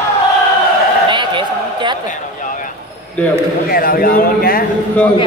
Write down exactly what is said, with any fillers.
Nghe kìa xong muốn chết rồi. Điểm. Có nghe đầu giờ luôn cá.